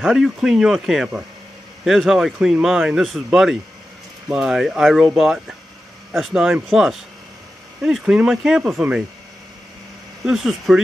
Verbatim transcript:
How do you clean your camper? Here's how I clean mine. This is Buddy, my iRobot S nine Plus, and he's cleaning my camper for me. This is pretty